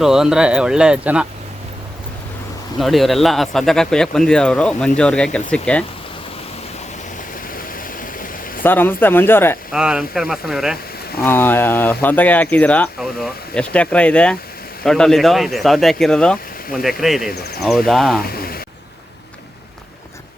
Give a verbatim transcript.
ಅಂದರೆ ಒಳ್ಳೆ ಜನ ನೋಡಿ. ಇವರೆಲ್ಲ ಸದ್ಯಕ್ಕೆ ಕುಯ್ಯಕ್ಕೆ ಬಂದಿದ್ದಾರೆ ಅವರು ಮಂಜು ಅವ್ರಿಗೆ ಕೆಲಸಕ್ಕೆ. ಸರ್ ನಮಸ್ತೆ ಮಂಜು ಅವರೇ. ಹಾಂ ನಮಸ್ಕಾರ ಮಾಸ್ವಾಮಿ ಅವರೇ. ಸೌತೆಗೆ ಹಾಕಿದ್ದೀರಾ? ಹೌದು. ಎಷ್ಟು ಎಕರೆ ಇದೆ ಟೋಟಲ್ ಇದು ಸೌತೆ ಹಾಕಿರೋದು? ಒಂದು ಎಕರೆ ಇದೆ ಇದು. ಹೌದಾ?